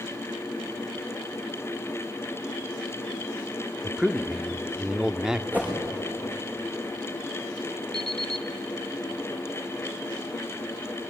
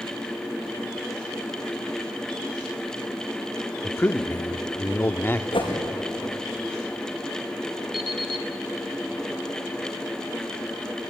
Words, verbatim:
The Prudy band in the old Mac.